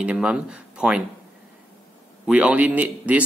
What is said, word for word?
minimum point. We only need this